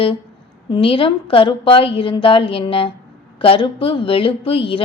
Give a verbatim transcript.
நிறம் கருப்பாய் இருந்தால் என்ன? கருப்பு வெளுப்பு இர